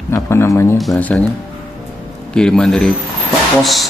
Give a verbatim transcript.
apa namanya bahasanya, kiriman dari Pak Pos.